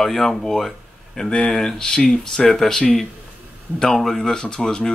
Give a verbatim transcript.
a young boy, and then she said that she don't really listen to his music.